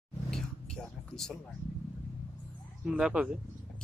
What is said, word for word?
Chiaro, chiaro, consolare. Non deve fazer.